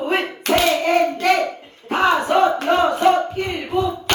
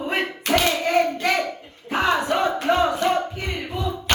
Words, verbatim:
둘, 셋, 넷, 다섯, 여섯, 일곱.